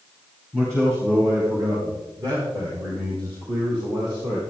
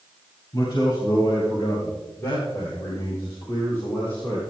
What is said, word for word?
Much else, though, I had forgotten. That fact remains as clear as the last sight